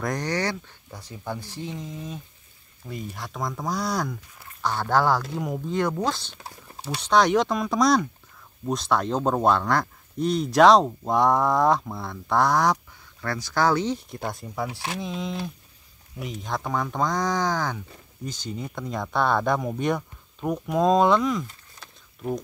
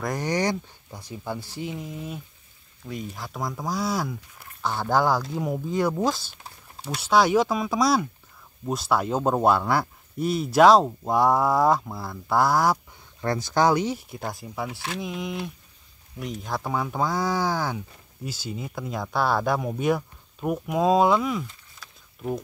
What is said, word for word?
keren. Kita simpan di sini. Lihat teman-teman, ada lagi mobil bus, bus Tayo teman-teman. Bus Tayo berwarna hijau. Wah, mantap, keren sekali. Kita simpan di sini. Lihat teman-teman, di sini ternyata ada mobil truk molen. Truk